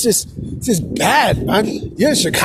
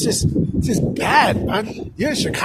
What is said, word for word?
This is, this is bad, man. You're in Chicago.